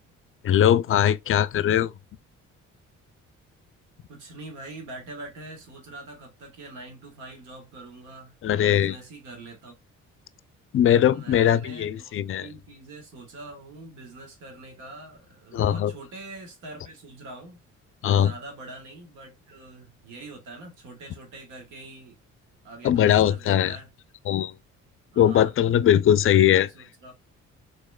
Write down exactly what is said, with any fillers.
Hello भाई, क्या कर रहे हो? कुछ नहीं भाई, बैठे बैठे सोच रहा था कब तक ये नाइन टू फाइव जॉब करूंगा। कोई अरे, बिजनेस ही कर लेता हूँ। मेरा तो मेरा भी मैंने यही बहुत सीन है। सारी चीजें सोचा हूँ बिजनेस करने का। हाँ बहुत हाँ। छोटे स्तर पे सोच रहा हूँ, हाँ। ज्यादा बड़ा नहीं, बट यही होता है ना, छोटे छोटे करके ही आगे अब बड़ा पता होता है। चलता है। हाँ। वो बात हाँ, तो मतलब बिल्कुल सही है। वही सोच रहा हूँ।